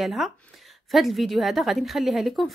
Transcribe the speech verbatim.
ديالها. في هذا الفيديو هذا غادي نخليها لكم